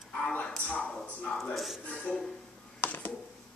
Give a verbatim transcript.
I like tacos, not Legos.